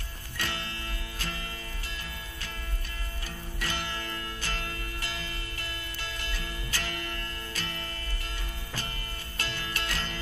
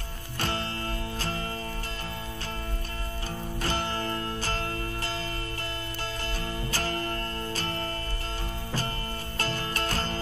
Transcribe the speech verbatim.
(no speech)